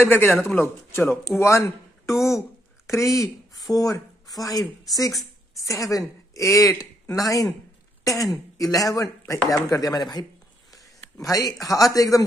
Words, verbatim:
करके जाना तुम लोग। चलो one two three four five six seven eight nine ten eleven eleven कर दिया मैंने भाई। भाई हाथ एकदम